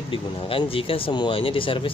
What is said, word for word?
digunakan jika semuanya diservis